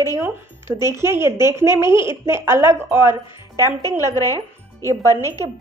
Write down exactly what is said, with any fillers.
रही हूँ। तो देखिए ये देखने में ही इतने अलग और टेम्पटिंग लग रहे हैं, ये बनने के